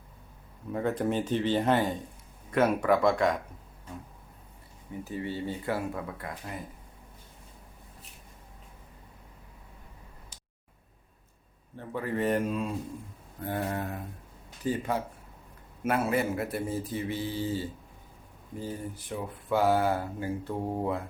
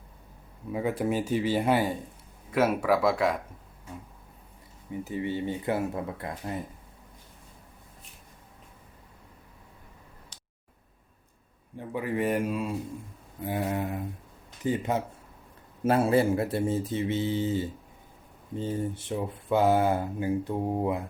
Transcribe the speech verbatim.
แล้วก็จะมีทีวีให้เครื่องปรับอากาศมีทีวีมีเครื่องปรับอากาศให้ในบริเวณที่พักนั่งเล่นก็จะมีทีวีมีโซฟาหนึ่งตัว